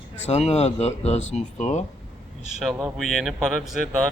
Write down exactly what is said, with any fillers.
Sen ne dersin Mustafa? İnşallah bu yeni para bize daha